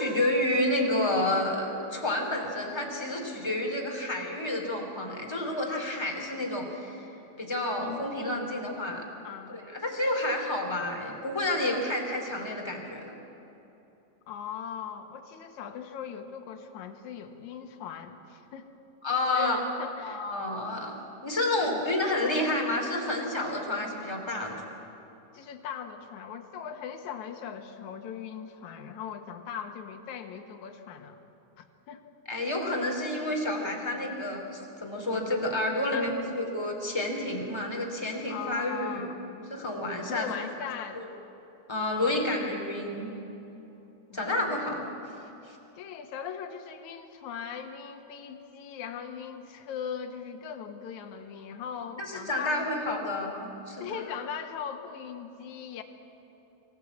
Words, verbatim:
取决于那个船本身，它其实取决于这个海域的状况。哎，就如果它海是那种比较风平浪静的话，啊，对啊，它其实就还好吧，不会让你有太太强烈的感觉的。哦，我其实小的时候有坐过船，就是有晕船。啊啊！你是那种晕的很厉害吗？是很小的船还是比较大的船？就是大的船。我记得我很小很小的时候就晕船，然后我长大我就没再也没坐过船了。哎，有可能是因为小孩他那个怎么说，这个耳朵里面不是有个前庭嘛？那个前庭发育哦，不是很完善，所以不完善。呃容易感觉晕。长大了会好。对，小的时候就是晕船、晕飞机，然后晕车，就是各种各样的晕。然后但是长大长大，会好的，是的。对，长大之后不晕机，